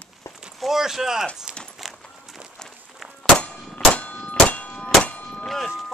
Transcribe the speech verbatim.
Four shots.